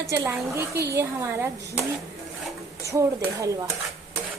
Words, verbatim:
चलाएंगे कि ये हमारा घी छोड़ दे हलवा।